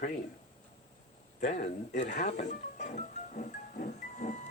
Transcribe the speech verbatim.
train. Then it happened.